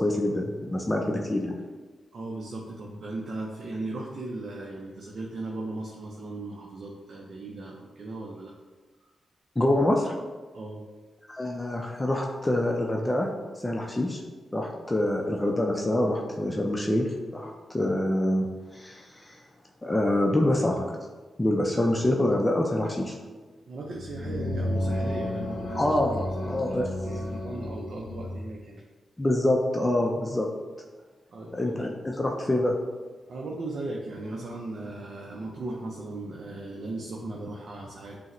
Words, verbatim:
كويسة جدًا، أنا سمعت كده كتير يعني. آه بالضبط. طب أنت ف يعني رُحت ال يعني أنت سافرت هنا برّه مصر مثلًا محافظات بعيدة أو كده والّا لأ؟ جوّه مصر؟ آه. آآ رُحت الغردقة، سهل حشيش، رُحت الغردقة نفسها، رُحت شرم الشيخ، رُحت آآ دول بس أعتقد، دول بس شرم الشيخ والغردقة وسهل حشيش. مناطق سياحية يعني أو ساحلية، لإن هم ناس بتروح آه، مثلًا آه تصيّف في بس. راس البر أو تقضّي وقت هناك يعني. بالضبط آه، بالضبط. أيوه أنت يعني أنت رُحت فين بقى؟ أنا برضه زيّك، يعني مثلًا مطروح مثلًا، آآ العين السخنة باروحها ساعات.